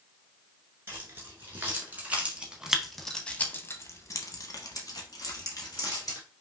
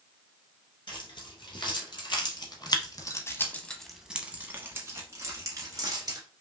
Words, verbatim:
(no speech)